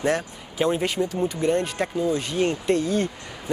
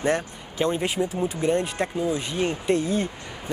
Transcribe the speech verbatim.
né? Que é um investimento muito grande, tecnologia, em T I, né?